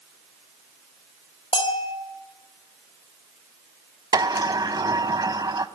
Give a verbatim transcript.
(no speech)